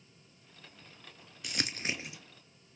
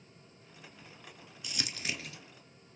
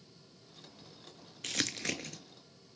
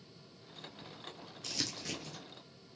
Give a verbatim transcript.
(no speech)